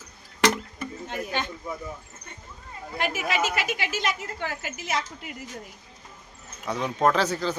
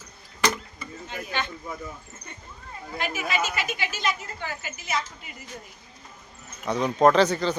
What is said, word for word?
ಕಡ್ಡಿ ಕಡ್ಡಿ ಕಡ್ಡಿ ಕಡ್ಡಿ ಹಾಕಿದ್ರೆ ಕಡ್ಡಿಲಿ ಹಾಕ್ಬಿಟ್ಟು ಹಿಡಿದಿದೆ ಅದು ಒಂದು ಪೊಟ್ರೆ ಸಿಕ್ಕರೆ